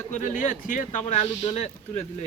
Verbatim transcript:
করে নিয়ে থিয়ে তারপর আলু ডলে তুলে দিলে